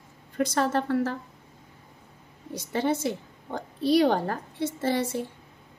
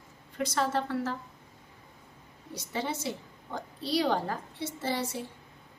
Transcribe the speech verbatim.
फिर सादा फंदा इस तरह से और ये वाला इस तरह से।